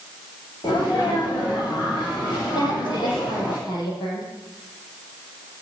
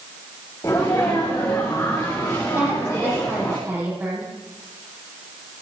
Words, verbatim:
Oh, sige. Ano, Caliform?